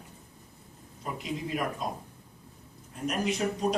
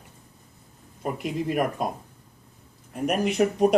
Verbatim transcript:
for K B B dot com. And then we should put a